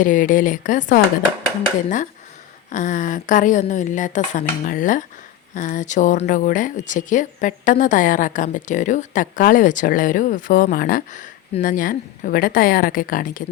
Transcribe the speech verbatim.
വീഡിയോയിലേക്ക് സ്വാഗതം. നമുക്കിന്ന് കറിയൊന്നും ഇല്ലാത്ത സമയങ്ങളിൽ ചോറിൻ്റെ കൂടെ ഉച്ചയ്ക്ക് പെട്ടെന്ന് തയ്യാറാക്കാൻ പറ്റിയ ഒരു തക്കാളി വെച്ചുള്ള ഒരു വിഭവമാണ് ഇന്ന് ഞാൻ ഇവിടെ തയ്യാറാക്കി കാണിക്കുന്നത്.